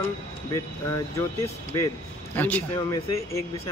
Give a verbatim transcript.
ज्योतिष वेद इन विषयों में से एक विषय